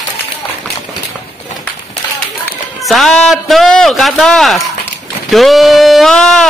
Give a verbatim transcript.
Satu, ke atas. Dua.